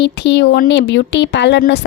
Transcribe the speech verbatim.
થી ઓને બ્યુટી પાર્લરનો